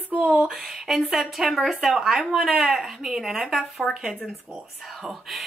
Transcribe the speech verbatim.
school in September, so I want to, I mean, and I've got four kids in school, so